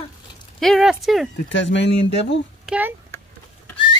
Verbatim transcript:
Here, Rust, here. The Tasmanian devil? Come on.